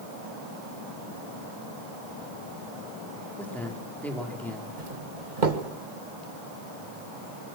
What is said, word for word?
With that, they walk again.